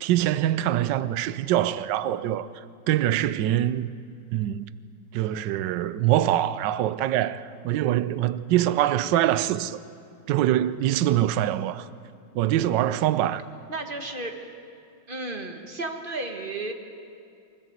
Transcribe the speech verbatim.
提前先看了一下那个视频教学，然后我就跟着视频，嗯，就是模仿，然后大概我记得我我第一次滑雪摔了四次，之后就一次都没有摔跤过。我第一次玩的双板。那就是，嗯，相对于